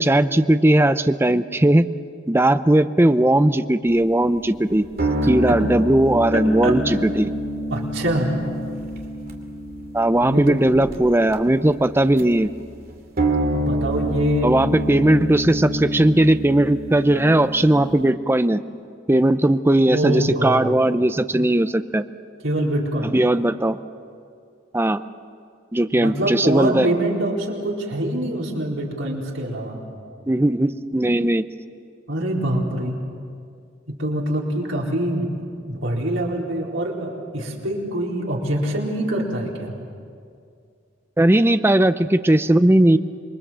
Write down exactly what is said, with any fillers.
Chat GPT है आज के टाइम पे, डार्क वेब पे वॉर्म जीपीटी है, वॉर्म जीपीटी, कीड़ा, W R N, worm GPT. अच्छा, वहाँ पे भी डेवलप हो रहा है, हमें तो पता भी नहीं है। बताओ ये, और वहाँ पे पेमेंट, उसके सब्सक्रिप्शन के लिए पेमेंट का जो है ऑप्शन वहाँ पे बिटकॉइन है। पेमेंट तुम कोई ऐसा जैसे कार्ड वार्ड ये सब से नहीं हो सकता है, केवल बिटकॉइन। अभी और बताओ। हाँ, जो कि अनट्रेसेबल है, पेमेंट ऑप्शन कुछ है ही नहीं उसमें बिटकॉइंस के अलावा। नहीं नहीं, अरे बाप रे, ये तो मतलब कि काफी बड़े लेवल पे। और इस पे कोई ऑब्जेक्शन नहीं करता है क्या? कर ही नहीं पाएगा क्योंकि ट्रेसेबल ही नहीं।